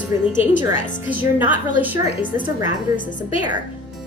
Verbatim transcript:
It's really dangerous because you're not really sure, is this a rabbit or is this a bear?